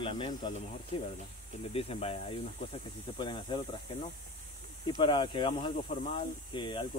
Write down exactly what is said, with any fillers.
reglamento, a lo mejor sí, ¿verdad? Que les dicen, vaya, hay unas cosas que sí se pueden hacer, otras que no. Y para que hagamos algo formal, que algo